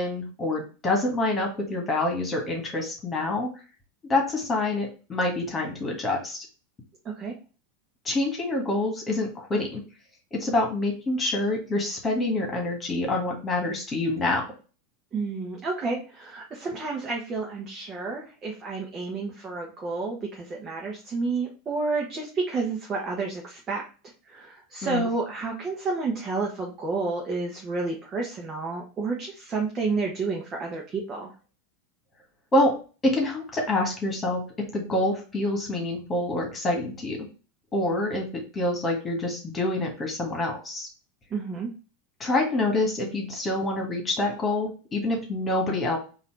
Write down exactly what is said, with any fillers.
or doesn't line up with your values or interests now, that's a sign it might be time to adjust. Okay. Changing your goals isn't quitting. It's about making sure you're spending your energy on what matters to you now. Mm, okay. Sometimes I feel unsure if I'm aiming for a goal because it matters to me or just because it's what others expect. Mm. So, how can someone tell if a goal is really personal or just something they're doing for other people? Well, it can help to ask yourself if the goal feels meaningful or exciting to you, or if it feels like you're just doing it for someone else. Hmm. Try to notice if you'd still want to reach that goal, even if nobody else